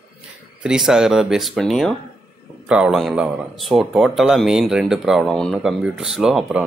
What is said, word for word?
Freeze ஆகிறத base பண்ணியும் ப்ராப்ளங்கள்லாம் வரும். ஸோ டோட்டலாக மெயின் ரெண்டு ப்ராப்ளம், ஒன்று கம்ப்யூட்டர் ஸ்லோ, அப்புறம்